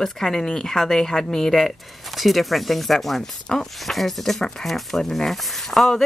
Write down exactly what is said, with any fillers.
was kind of neat how they had made it two different things at once. Oh, there's a different pamphlet in there. Oh,